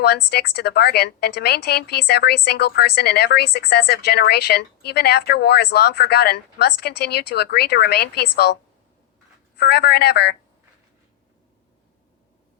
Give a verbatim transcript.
one sticks to the bargain, and to maintain peace every single person in every successive generation, even after war is long forgotten, must continue to agree to remain peaceful. Forever and ever.